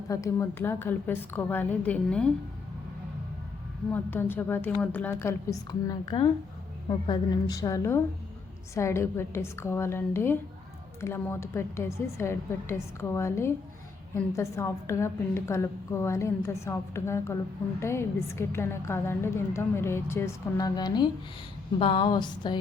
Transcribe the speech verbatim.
చపాతీ ముద్దలా కలిపేసుకోవాలి. దీన్ని మొత్తం చపాతీ ముద్దలా కలిపేసుకున్నాక ఒక పది నిమిషాలు సైడ్కి పెట్టేసుకోవాలండి. ఇలా మూత పెట్టేసి సైడ్ పెట్టేసుకోవాలి. ఎంత సాఫ్ట్గా పిండి కలుపుకోవాలి. ఎంత సాఫ్ట్గా కలుపుకుంటే బిస్కెట్లనే కాదండి, దీంతో మీరు ఏది చేసుకున్నా కానీ బాగా వస్తాయి.